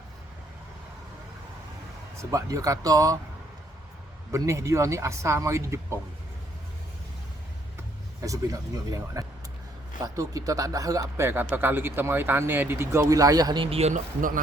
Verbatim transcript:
Sebab dia kata benih dia ni asal mari di Jepun. Saya supaya nak tunjuk kita tengok dah. Lepas tu kita tak ada harap apa kata kalau kita mari tanam di tiga wilayah ni dia nak nak